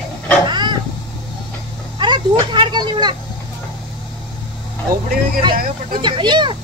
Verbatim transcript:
अरे दूर ठाड़ के निवड़ा ओपड़ी में गिर जाएगा पटक के